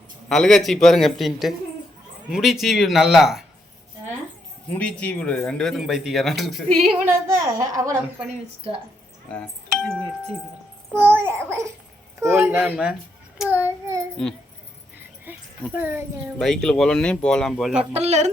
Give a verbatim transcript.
அழுகாச்சி பாருங்க எப்படின்ட்டு முடி சீவி நல்லா முடி சீவி விடு ரெண்டு பேருக்கும் பைத்தியக்காரன் பண்ணி வச்சுட்டா போலாம பைக்கில் போலன்னே போகலாம் போகலாம்